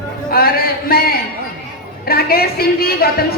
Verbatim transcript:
और मैं राकेश सिंह जी, गौतम